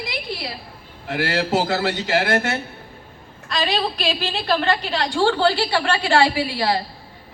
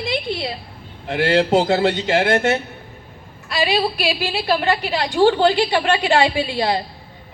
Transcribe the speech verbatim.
नहीं की है। अरे पोकर में जी कह रहे थे। अरे वो केपी ने कमरा किराया झूठ बोल के कमरा किराए पे लिया है।